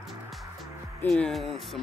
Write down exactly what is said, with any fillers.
and some